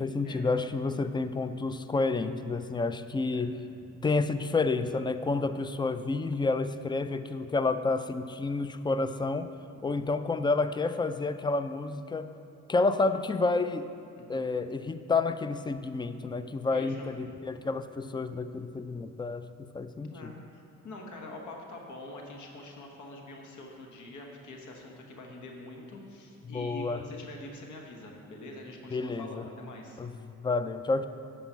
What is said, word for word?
Faz sentido. Acho que você tem pontos coerentes, assim, acho que tem essa diferença, né? Quando a pessoa vive, ela escreve aquilo que ela está sentindo de coração, ou então quando ela quer fazer aquela música que ela sabe que vai é, irritar naquele segmento, né? Que vai entreter aquelas pessoas daquele segmento. Acho que faz sentido. É. Não, cara, o papo tá bom. A gente continua falando de Beyoncé outro dia, porque esse assunto aqui vai render muito. E quando você Boa. estiver livre, você me avisa, beleza? A gente continua falando. Beleza. Até mais. Valeu. Tchau, tchau.